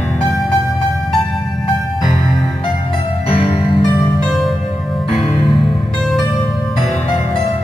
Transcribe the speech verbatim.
(no speech)